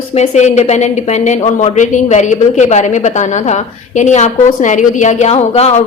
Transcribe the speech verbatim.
उसमें से independent, dependent और मॉडरेटिंग वेरिएबल के बारे में बताना था। यानी आपको सिनेरियो दिया गया होगा और